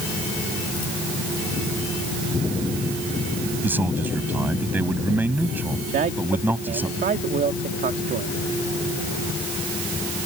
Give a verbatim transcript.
The soldiers replied that they would remain neutral, Jag but would not do something. Private will TikTok store.